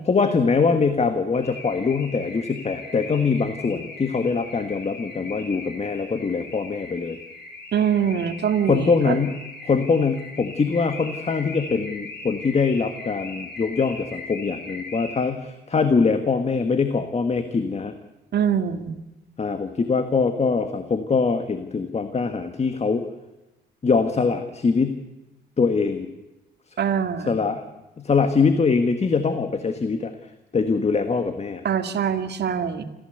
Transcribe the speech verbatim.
เพราะว่าถึงแม้ว่าอเมริกาบอกว่าจะปล่อยลูกตั้งแต่อายุสิบแปดแต่ก็มีบางส่วนที่เขาได้รับการยอมรับเหมือนกันว่าอยู่กับแม่แล้วก็ดูแลพ่อแม่ไปเลยอืมก็มีคนพวกนั้นคนพวกนั้นผมคิดว่าค่อนข้างที่จะเป็นคนที่ได้รับการยกย่องจากสังคมอย่างหนึ่งว่าถ้าถ้าดูแลพ่อแม่ไม่ได้เกาะพ่อแม่กินนะฮะอืมอ่าผมคิดว่าก็ก็สังคมก็เห็นถึงความกล้าหาญที่เขายอมสละชีวิตตัวเองอ่าสละสละชีวิตตัวเองในที่จะต้องออกไปใช้ชีวิตอะแต่อยู่ดูแลพ่อกับแม่อ่าใช่ใช่